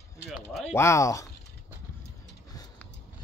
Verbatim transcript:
We got light? Wow.